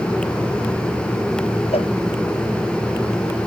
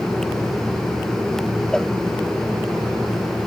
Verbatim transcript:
(no speech)